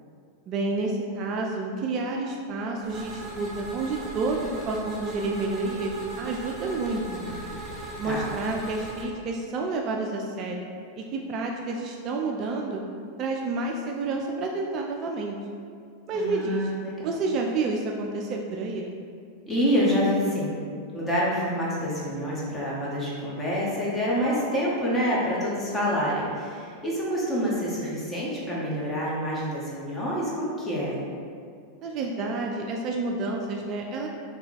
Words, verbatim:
Bem, nesse caso, criar espaços de escuta onde todos possam sugerir melhorias ajuda muito. Tá. Mostrar que as críticas são levadas a sério e que práticas estão mudando traz mais segurança para tentar novamente. Mas me diz, Ah, legal. você já viu isso acontecer por aí? E eu já vi sim. Mudaram o formato das reuniões para rodas de conversa e deram mais tempo, né, para todos falarem. Isso costuma ser suficiente para melhorar a imagem das reuniões? Como que é? Na verdade, essas mudanças, né, elas